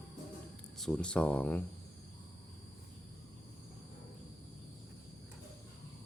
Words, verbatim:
ศูนย์สอง